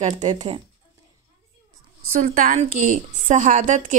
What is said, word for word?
करते थे। सुल्तान की शहादत के